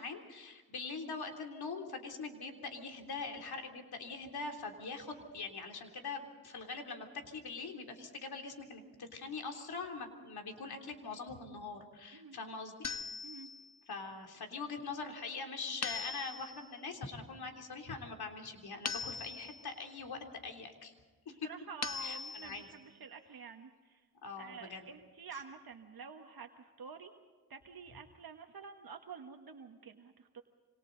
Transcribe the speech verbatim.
عام. بالليل ده وقت النوم، فجسمك بيبدأ يهدى، الحرق بيبدأ يهدى، فبياخد يعني علشان كده في الغالب لما بتاكلي بالليل بيبقى في استجابة لجسمك انك بتتخني اسرع ما, ما بيكون اكلك معظمه بالنهار. مم. فاهمة قصدي؟ مم. ف... فدي وجهة نظر الحقيقة. مش انا واحدة من الناس، عشان اكون معاكي صريحة، انا ما بعملش بيها، انا باكل في اي حتة اي وقت اي اكل. بصراحة مين انا ما عادي. بيحبش الأكل يعني. اه آه بجد. انتي عامة لو هتختاري تاكلي أكلة مثلا لأطول مدة ممكنة، هتختاري